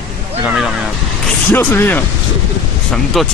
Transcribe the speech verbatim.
Mira, mira, mira. Dios mío. Santo